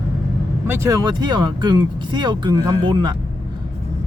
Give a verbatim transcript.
ไม่เชิงว่าเที่ยวกึ่งเที่ยวกึ่งทำบุญอ่ะ